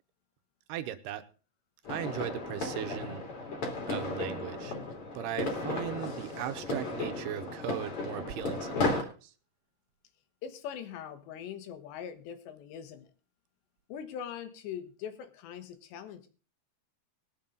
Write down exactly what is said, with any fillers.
I get that. I enjoy the precision of language, but I find the abstract nature of code more appealing sometimes. It's funny how our brains are wired differently, isn't it? We're drawn to different kinds of challenges.